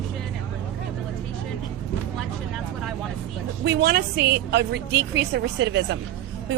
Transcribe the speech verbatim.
Rehabilitation, reflection, that's what I want to see. We want to see a re- decrease of recidivism.